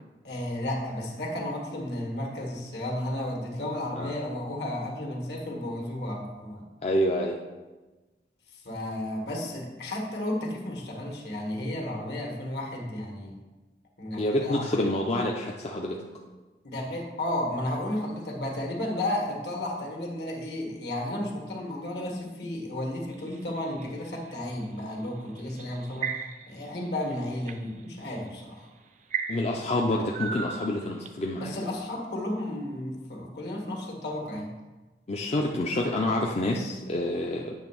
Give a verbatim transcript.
آه لا، بس ده كان عطل من المركز الصيانة. أنا وديت لهم العربية اه. لقوها قبل ما نسافر بوظوها هم. ايوه ايوه. فبس حتى لو التكييف ما اشتغلش، يعني هي العربية ألفين وواحد يعني. يا ريت نقصر الموضوع على الحادثه حضرتك. ده غير اه، ما انا هقول لحضرتك بقى تقريبا بقى اتضح تقريبا ان انا ايه، يعني انا مش مقتنع بالموضوع ده، بس في والدتي بتقول لي طبعا انت كده خدت عين بقى، اللي هو كنت لسه جاي مصور عين بقى من العيله، مش عارف بصراحه. من الاصحاب برضك، ممكن الاصحاب اللي كانوا مسافرين بس معاك. الاصحاب كلهم في كلنا في نفس الطبقه يعني. مش شرط مش شرط، انا اعرف ناس آه،